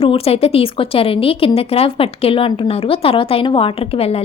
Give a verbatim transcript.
Fruits అయితే తీసుకొచ్చారండి. కిందకి రా పట్టుకెళ్ళు అంటున్నారు. తర్వాత ఆయన వాటర్కి వెళ్ళాలి.